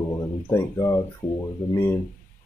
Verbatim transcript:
And we thank God for the men